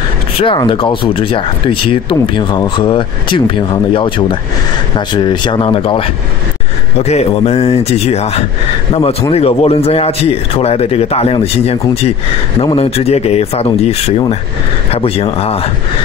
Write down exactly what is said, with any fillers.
这样的高速之下，对其动平衡和静平衡的要求呢，那是相当的高了。OK， 我们继续啊。那么从这个涡轮增压器出来的这个大量的新鲜空气，能不能直接给发动机使用呢？还不行啊。